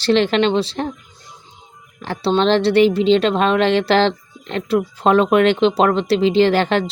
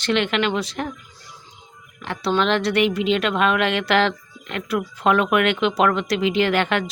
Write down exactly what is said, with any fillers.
ছিল এখানে বসে। আর তোমরা যদি এই ভিডিওটা ভালো লাগে তা একটু ফলো করে রেখো পরবর্তী ভিডিও দেখার জন্য।